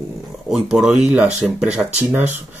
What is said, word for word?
hoy por hoy las empresas chinas